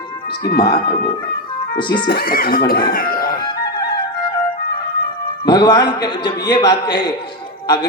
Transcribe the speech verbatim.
उसकी माँ है वो, उसी से उसका जीवन है। भगवान जब ये बात कहे